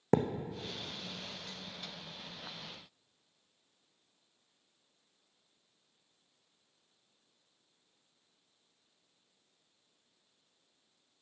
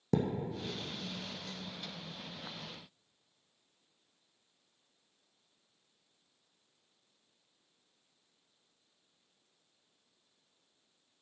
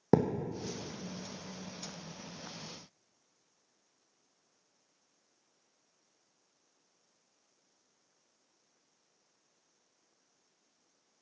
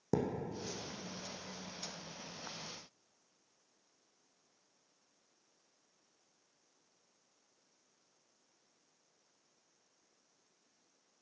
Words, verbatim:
(no speech)